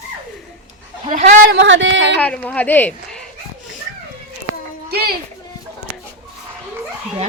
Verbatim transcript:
হর হর মহাদেব, হর হর মহাদেব। কি